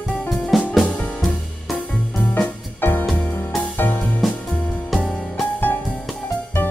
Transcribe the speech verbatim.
(no speech)